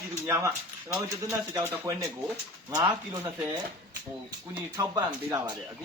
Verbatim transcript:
ဒီလူများမှာကျွန်တော်တို့ကျတဲ့စကြောက်တစ်ခွဲနှစ်ကို၅ကီလို၂၀ဟိုကူညီထောက်ပံ့ပေးလာပါတယ်